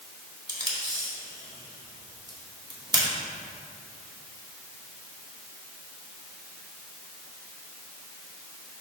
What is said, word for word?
(no speech)